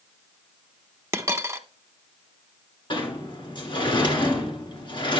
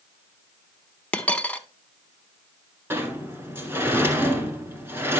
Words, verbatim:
(no speech)